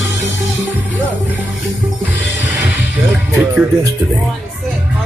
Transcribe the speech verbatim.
Pick your destiny.